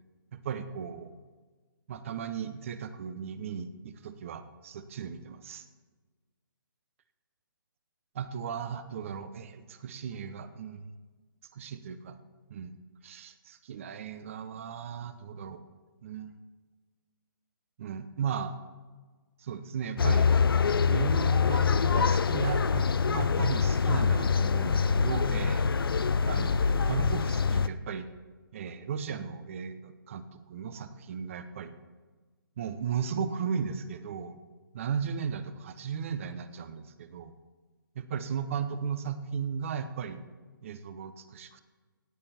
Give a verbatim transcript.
やっぱりこう、まあ、たまに贅沢に見に行くときはそっちで見てます。あとは、どうだろう、えー、美しい映画、うん、美しいというか、うん、好きな映画は、どうだろう、うん、うん、まあ、そうですね、やっぱり、自分の好きな、やっぱり好きなんだと思うんですけど、えー、あの、タルコフスキーってやっぱり、えー、ロシアの映画監督の作品がやっぱり、もうものすごく古いんですけど、ななじゅうねんだいとかはちじゅうねんだいになっちゃうんですけど、やっぱりその監督の作品がやっぱり映像が美しく